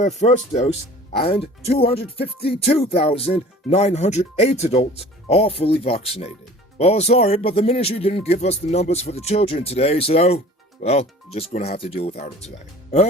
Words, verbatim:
first dose, and two hundred fifty-two thousand nine hundred eight adults are fully vaccinated. Well, sorry, but the ministry didn't give us the numbers for the children today, so, well, we're just going to have to deal without it today. Uh,